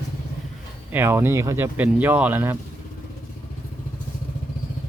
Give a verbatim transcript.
แอลนี่เขาจะเป็นย่อแล้วนะครับ